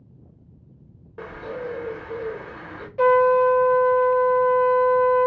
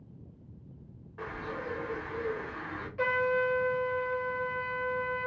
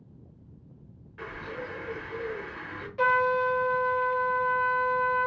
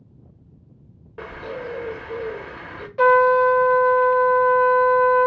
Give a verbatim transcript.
(no speech)